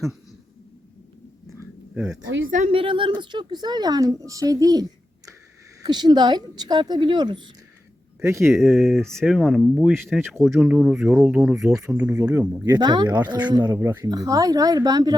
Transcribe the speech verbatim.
Bakın. Evet. O yüzden meralarımız çok güzel, yani şey değil. Kışın dahil çıkartabiliyoruz. Peki e, Sevim Hanım, bu işten hiç gocunduğunuz, yorulduğunuz, zorsunduğunuz oluyor mu? Yeter ben, ya artık şunları bırakayım dedim. Hayır hayır ben biraz